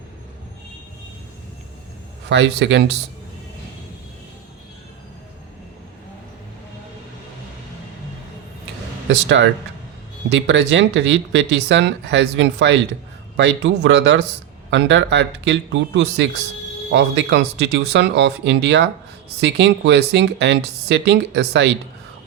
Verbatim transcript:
five seconds. Start. The present writ petition has been filed by two brothers under Article two twenty-six of the Constitution of India, seeking quashing and setting aside